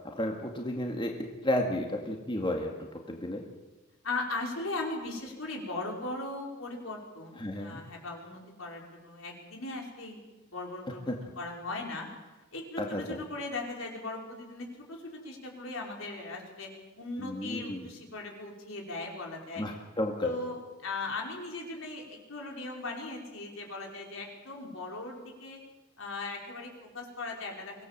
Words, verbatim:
আপনার প্রতিদিনের a tragedy টা আসলে কি হয় আপনার প্রত্যেক দিনে? আ আসলে আমি বিশ্বাস করি বড়, বড় পরিবর্তন হ্যাঁ, আ হ্যাঁ। হ্যাঁ, বা উন্নতি করার জন্য একদিনে আসলে এই বড়, বড় পরিবর্তন করা হয় না। একটু আচ্ছা, ছোট, আচ্ছা। ছোট করে দেখা যায় যে বড় প্রতিদিনের ছোট, ছোট চেষ্টাগুলোই আমাদের আসলে উন্নতির হুম। শিখরে পৌঁছিয়ে দেয় বলা যায়। বাহ! তো চমৎকার। আ আমি নিজের জন্য একটু হলেও নিয়ম বানিয়েছি যে বলা যায় যে একদম বড়র দিকে আ একেবারেই ফোকাস করা যায় না। দেখা